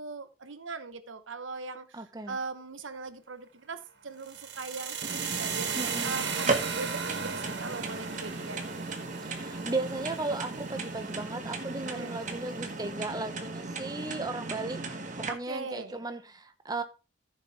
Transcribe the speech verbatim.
ringan gitu. Kalau yang, Oke. mmm, misalnya lagi produktivitas cenderung suka yang Mhm. kalau boleh dibilang. Biasanya kalau aku pagi-pagi banget, aku dengerin lagunya Gus Tega, lagunya si orang Bali, pokoknya yang kayak Oke. cuman, eee